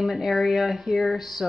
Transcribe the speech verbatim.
area here, so